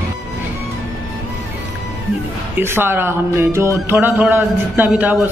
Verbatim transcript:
ये सारा हमने जो थोड़ा थोड़ा जितना भी था वो